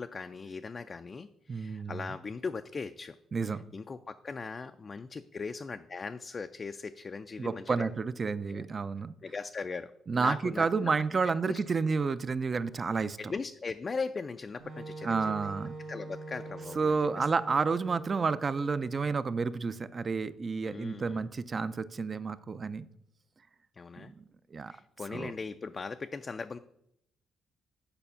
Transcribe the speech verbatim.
లో కానీ, ఏదన్నా కానీ అలా హ్మ్. వింటూ బతికేయొచ్చు. నిజం. ఇంకో పక్కన మంచి గ్రేసున్న డాన్స్ చేసే 'చిరంజీవి' గొప్ప మంచి నటుడు 'చిరంజీవి.' హ్మ్. అవును. మెగాస్టార్ గారు. నాకు నాకే కాదు మా ఇంట్లో నచ్చినంత వాళ్ళందరికీ అడ్మినిస్ట్రేషన్ 'చిరంజీవి' 'చిరంజీవి' గారంటే చాలా ఇష్టం. అడ్మినిస్ట్ అడ్మైర్ అయిపోయాను నేను చిన్నప్పటి నుంచి ఆ! 'చిరంజీవిని.' బతికితే అలా బతకాలిరా సో, బాబు అని అలా జెప్పేసి. ఆ రోజు మాత్రం వాళ్ళ కళ్ళలో నిజమైన ఒక మెరుపు చూసా. అరే! ఈ ఇంత హ్మ్. మంచి ఛాన్స్ వచ్చిందే మాకు అని. అవునా? యాహ్! సో పోనీలెండి. ఇప్పుడు బాధ పెట్టిన సందర్భం